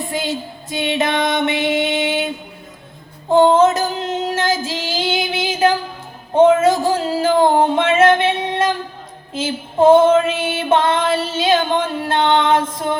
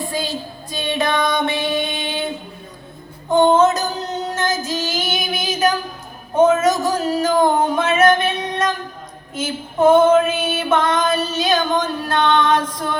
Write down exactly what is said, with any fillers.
സിച്ചിടാമേ. ഓടുന്ന ജീവിതം ഒഴുകുന്നു മഴവെള്ളം, ഇപ്പോഴീ ബാല്യമൊന്നാസ്വദിക്കാം.